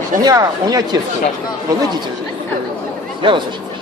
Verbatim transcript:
У меня, у меня отец тоже. Вы найдите. Я вас очень.